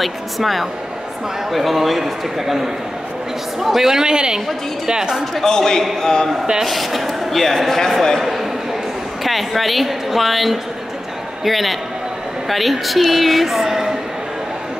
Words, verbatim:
Like, smile. Smile. Wait, hold on, let me get this tic tac under my tongue. Wait, what am I hitting? What do you do? This. Oh, wait. Um, this? Yeah, halfway. Okay, ready? One. You're in it. Ready? Cheers.